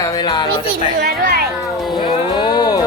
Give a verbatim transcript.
เวลาเราจะแต่งด้วย